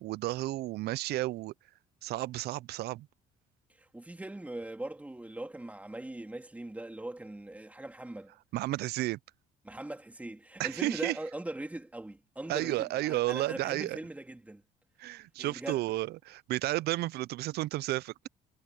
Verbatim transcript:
وظهره وماشية، وصعب صعب صعب. وفي فيلم آه، برضو اللي هو كان مع مي مي سليم ده، اللي هو كان آه، حاجه محمد محمد حسين. محمد حسين. الفيلم ده اندر ريتد قوي، اندر ايوه ريتد. ايوه انا والله انا انا دي بحب حقيقة. الفيلم ده جدا. شفته بجد. بيتعرض دايما في الاتوبيسات وانت مسافر.